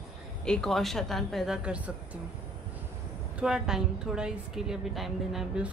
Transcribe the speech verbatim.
एक और शैतान पैदा कर सकती हूँ। थोड़ा टाइम, थोड़ा इसके लिए भी टाइम देना है। अभी